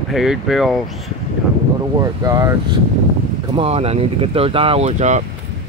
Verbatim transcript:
Paid bills. Time to go to work, guys. Come on, I need to get those hours up.